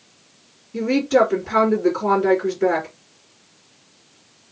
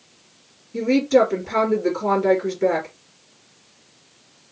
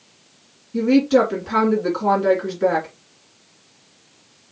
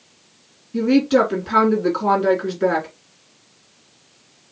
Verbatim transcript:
He leaped up and pounded the Klondiker's back.